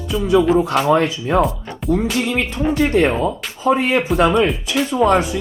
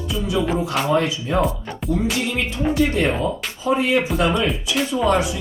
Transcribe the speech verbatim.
집중적으로 강화해주며 움직임이 통제되어 허리의 부담을 최소화할 수